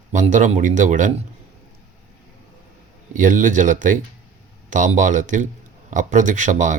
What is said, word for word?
மந்திரம் முடிந்தவுடன் எள்ளு ஜலத்தை தாம்பாலத்தில் அப்பிரதிக்ஷமாக